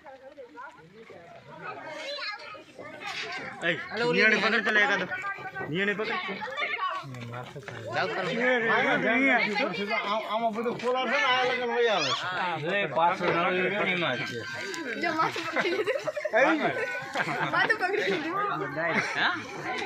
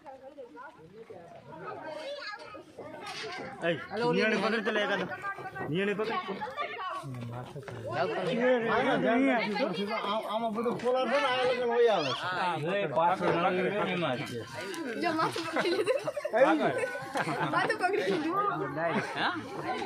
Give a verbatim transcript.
नियाने पकड़ चलेगा तो नियाने पकड़ आमा બધું કોલા છે ને આ લગન હોય આવે લે પાછો નળની માં છે જો માથું પકડી લીધું માથું પકડી લીધું હા